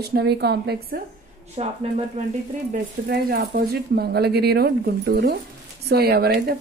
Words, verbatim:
Vaishnavi complex shop number twenty three best praise opposite Mangalagiri road Guntur. So ఎవరైతే